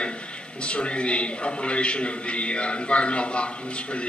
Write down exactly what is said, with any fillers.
concerning the preparation of the uh, environmental documents for the